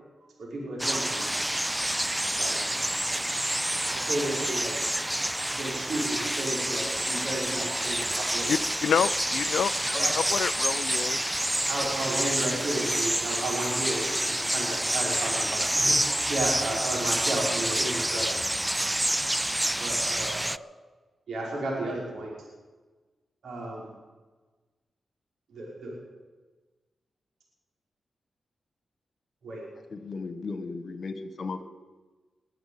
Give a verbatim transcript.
where people are doing you, you know, you know, you know what it really is? Yeah, I forgot the other point. Um, the, the, wait. You want me, you want me to re-mention some of them?